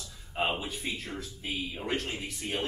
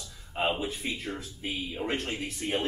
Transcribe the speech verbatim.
uh, which features the originally the C L E